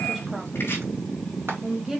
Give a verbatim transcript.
Push crop. When you get